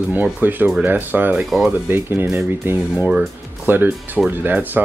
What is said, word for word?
more pushed over that side. Like all the bacon and everything is more cluttered towards that side.